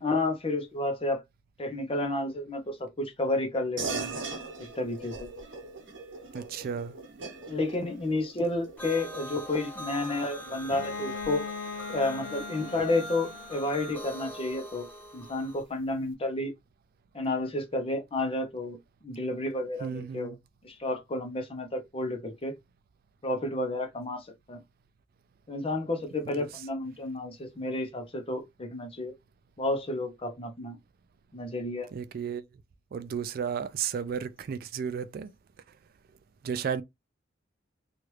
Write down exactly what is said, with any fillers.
हाँ, फिर उसके बाद से आप टेक्निकल एनालिसिस में तो सब कुछ कवर ही कर लेते हैं एक तरीके से। अच्छा। लेकिन इनिशियल पे जो कोई नया नया बंदा है तो उसको आ, मतलब इंट्राडे तो अवॉइड ही करना चाहिए। तो इंसान को फंडामेंटली एनालिसिस करके आ जाए तो डिलीवरी वगैरह लेके वो स्टॉक को लंबे समय तक होल्ड करके प्रॉफिट वगैरह कमा सकता है। तो इंसान को सबसे पहले फंडामेंटल एनालिसिस मेरे हिसाब से तो देखना चाहिए। बहुत से लोग का अपना अपना नजरिया है। एक ये, और दूसरा सब्र रखने की जरूरत है, जो शायद